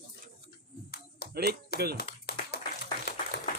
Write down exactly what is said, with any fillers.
Ready? Go.